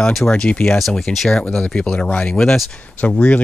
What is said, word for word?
onto our G P S and we can share it with other people that are riding with us. So really